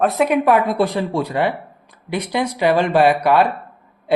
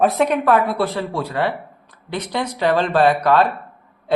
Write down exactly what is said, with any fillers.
और second part में question पूछ रहा है डिस्टेंस ट्रेवल बाय कार